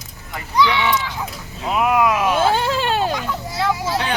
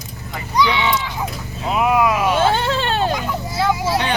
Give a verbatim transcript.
ใส่เชือกอ่า